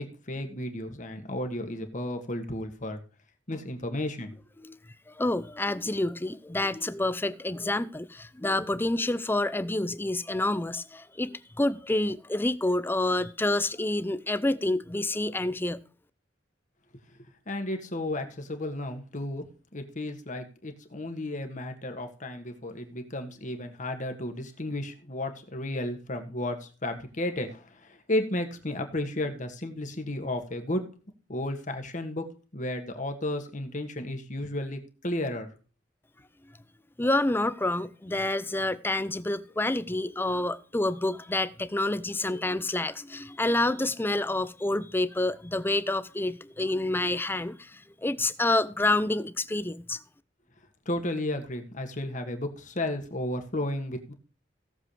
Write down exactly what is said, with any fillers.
Fake videos and audio is a powerful tool for misinformation. Oh, absolutely. That's a perfect example. The potential for abuse is enormous. It could re- recode or trust in everything we see and hear. And it's so accessible now, too. It feels like it's only a matter of time before it becomes even harder to distinguish what's real from what's fabricated. It makes me appreciate the simplicity of a good old fashioned book where the author's intention is usually clearer. You are not wrong. There's a tangible quality uh, to a book that technology sometimes lacks. I love the smell of old paper, the weight of it in my hand. It's a grounding experience. Totally agree. I still have a bookshelf overflowing with